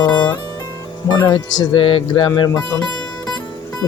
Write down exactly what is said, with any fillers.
মনে হইতেছে যে গ্রামের মতন